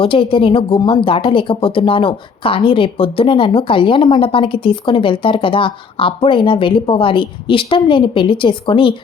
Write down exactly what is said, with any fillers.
రోజైతే నేను గుమ్మం దాటలేకపోతున్నాను, కానీ రేపొద్దున నన్ను కళ్యాణ మండపానికి తీసుకొని వెళ్తారు కదా, అప్పుడైనా వెళ్ళిపోవాలి. ఇష్టం లేని పెళ్లి చేసుకొని